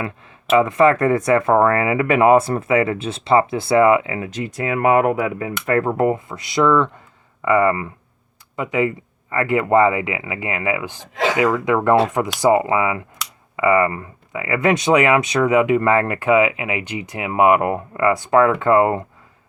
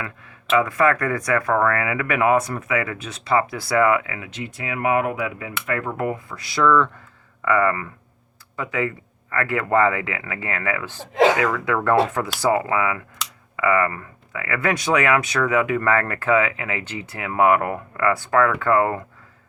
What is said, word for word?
Uh, the fact that it's F R N, it'd have been awesome if they'd have just popped this out in a G ten model. That'd have been favorable for sure. Um, but they, I get why they didn't. Again, that was they were they were going for the salt line. Um, thing. Eventually, I'm sure they'll do Magna Cut in a G ten model. Uh, Spyderco